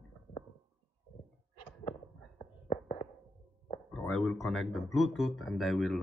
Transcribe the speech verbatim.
So I will connect the Bluetooth and I will